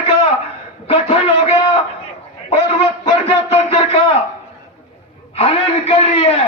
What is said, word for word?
का गठन हो गया और वो प्रजातंत्र का हनन कर रही है।